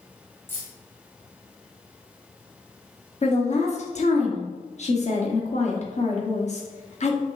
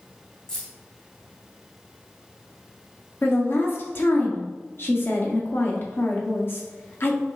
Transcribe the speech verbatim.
"For the last time," she said in a quiet, hard voice, I